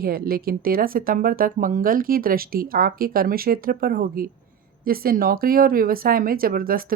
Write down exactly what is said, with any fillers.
है, लेकिन तेरह सितंबर तक मंगल की दृष्टि आपके कर्म क्षेत्र पर होगी, जिससे नौकरी और व्यवसाय में जबरदस्त